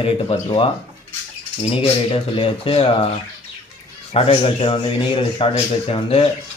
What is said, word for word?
Rate பத்து ரூபா. Vinegar ரேட்டே சொல்லியாச்சு. ஸ்டார்டர் கல்ச்சர் வந்து வினிகர் ஸ்டார்டர் கல்ச்சர் வந்து